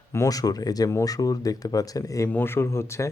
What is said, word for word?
মসুর, এই যে মসুর দেখতে পাচ্ছেন, এই মসুর হচ্ছে